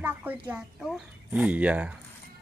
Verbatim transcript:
Takut jatuh. Iya.